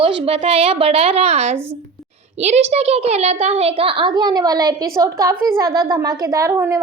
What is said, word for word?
दोष बताया बड़ा राज। ये रिश्ता क्या कहलाता है का आगे आने वाला एपिसोड काफ़ी ज़्यादा धमाकेदार होने